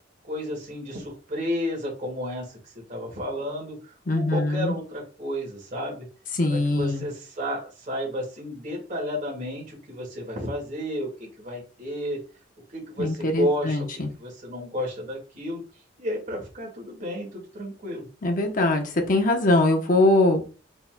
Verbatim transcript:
coisa assim de surpresa, como essa que você estava falando, ou qualquer Uhum. outra coisa, sabe. Para que Sim. você sa saiba, assim, detalhadamente o que você vai fazer, o que que vai ter, o que que É você gosta, o que interessante. que você não gosta daquilo, e aí para ficar tudo bem, tudo tranquilo. É verdade, você tem razão, eu vou